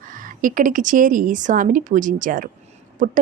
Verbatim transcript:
ఇక్కడికి చేరి స్వామిని పూజించారు. పుట్ట